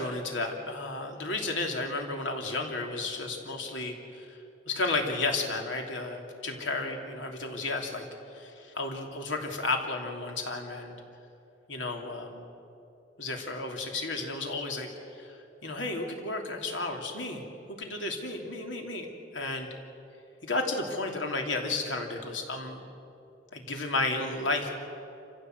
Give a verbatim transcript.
Going into that. Uh, the reason is, I remember when I was younger, it was just mostly, it was kind of like the yes man, right? Uh, Jim Carrey, you know, everything was yes. Like I was, I was working for Apple, I remember one time, and you know, um, was there for over six years, and it was always like, you know, hey, who could work extra hours? Me. Who could do this? Me, me, me, me. And it got to the point that I'm like, yeah, this is kind of ridiculous. I'm like giving my life